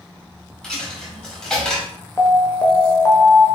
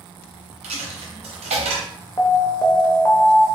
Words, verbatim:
(no speech)